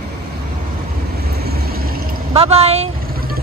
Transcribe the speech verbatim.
Bye-bye.